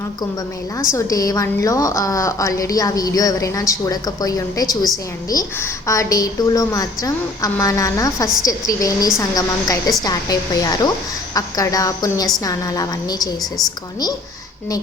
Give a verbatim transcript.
Kumbh Mela. So day వన్లో already ఆ video ఎవరైనా చూడకపోయి ఉంటే చూసేయండి. డే టూలో మాత్రం అమ్మా నాన్న ఫస్ట్ త్రివేణి సంగమంకి అయితే స్టార్ట్ అయిపోయారు. అక్కడ పుణ్య స్నానాలు అవన్నీ చేసేసుకొని